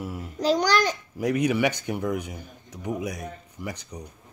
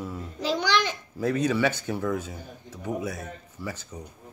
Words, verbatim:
Mm. They want it. Maybe he the Mexican version, the bootleg from Mexico.